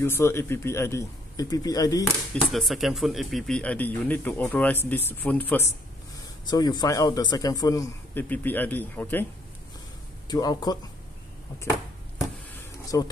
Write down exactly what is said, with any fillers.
User app I D. App I D is the second phone app I D. You need to authorize this phone first. So you find out the second phone app I D. Okay. Q R code. Okay. So